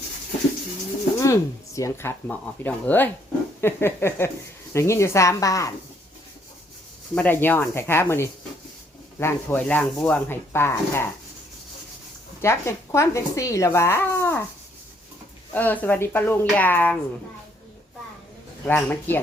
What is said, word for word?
เสียงขัดหมอพี่น้องเอ้ยอย่างนี้อยู่สามบ้านไม่ได้ย้อนแต่ครับมือนี่ล่างถ้วยล่างบ่วงให้ป้าค่ะจักจะคว้านแท็กซี่ละวะเออสวัสดีป้าลุงยางล่างมันเกี่ยง